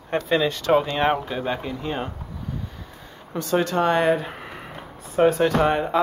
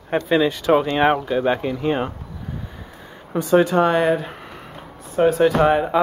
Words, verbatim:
have finished talking, I will go back in here. I'm so tired. So, so tired.